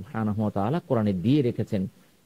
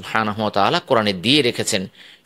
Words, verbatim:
সুবহানাহু ওয়া তাআলা কোরআনে দিয়ে রেখেছেন।